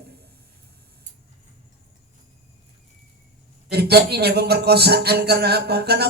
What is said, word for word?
Terjadinya pemerkosaan karena apa? Karena